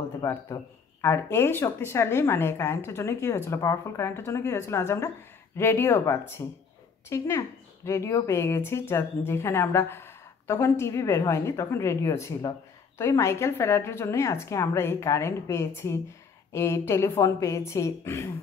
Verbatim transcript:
বলতে পারতো। আর এই শক্তিশালী মানে কারেন্টের জন্য কী হয়েছিল, পাওয়ারফুল কারেন্টের জন্য কী হয়েছিল, আজ আমরা রেডিও পাচ্ছি, ঠিক না? রেডিও পেয়ে গেছি, যা যেখানে আমরা তখন টিভি বের হয়নি, তখন রেডিও ছিল। তো এই মাইকেল ফ্যারাডের জন্যই আজকে আমরা এই কারেন্ট পেয়েছি, এই টেলিফোন পেয়েছি,